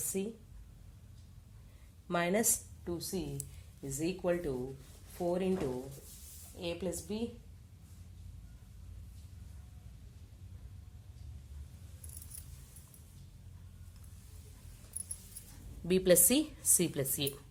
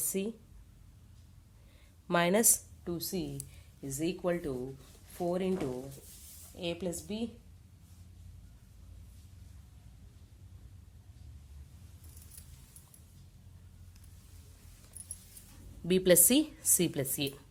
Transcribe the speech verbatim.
C minus two C is equal to four into A plus B B plus C, C plus A.